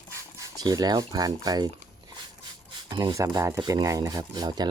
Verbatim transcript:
ฉีดแล้วผ่านไปหนึ่งสัปดาห์จะเป็นไงนะครับเราจะ